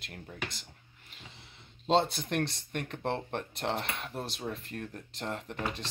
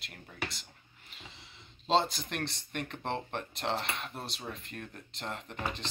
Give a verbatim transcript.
chain brake. So lots of things to think about, but uh, those were a few that uh, that I just